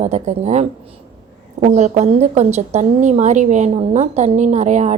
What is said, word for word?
வதக்குங்க. உங்களுக்கு வந்து கொஞ்சம் தண்ணி மாதிரி வேணும்னா தண்ணி நிறையா